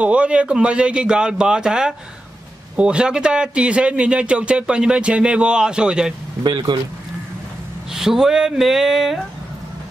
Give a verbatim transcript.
और एक मजे की गाल बात है, हो सकता है तीसरे महीने चौथे पंचवें छठवें वो आस हो जाए। बिल्कुल। सुबह में